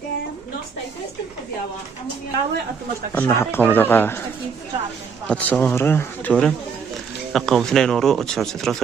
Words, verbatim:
قلنا حقهم دقا قد صغر تورم نقوم اثنين ورو وتسعة وستين